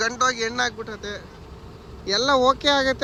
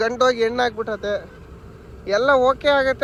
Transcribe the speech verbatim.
ಗಂಟೋಗಿ ಎಣ್ಣೆ ಹಾಕ್ಬಿಟ್ಟತೆ ಎಲ್ಲ ಓಕೆ ಆಗುತ್ತೆ.